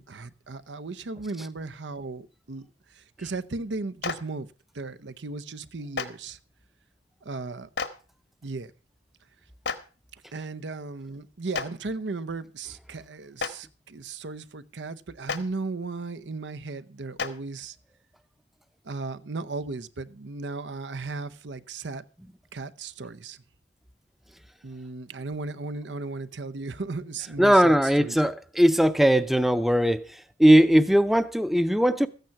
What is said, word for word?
I, I, I wish I remember how, because I think they just moved there. Like it was just a few years. Uh, yeah. And um, yeah, I'm trying to remember s- ca- s- stories for cats, but I don't know why in my head they're always, uh, not always, but now uh, I have like sad cat stories. Mm, I don't want to. I want to. I don't want to tell you s- more No, sad no, it's stories. uh, it's okay. Do not worry. I- If you want to, if you want to